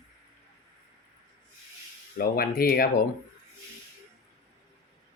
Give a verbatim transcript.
ลงวันที่ครับผม